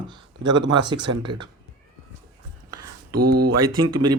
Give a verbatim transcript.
तो जाएगा तुम्हारा सिक्स हंड्रेड। तो आई थिंक मेरी